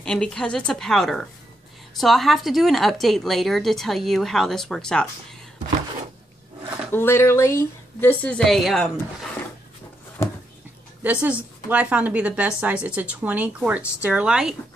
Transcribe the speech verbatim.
and because it's a powder. So I'll have to do an update later to tell you how this works out. Literally, this is a, um, this is what I found to be the best size. It's a twenty quart Sterilite.